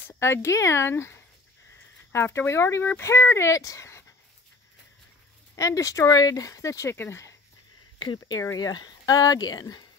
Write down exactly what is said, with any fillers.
again after we already repaired it and destroyed the chicken coop area again.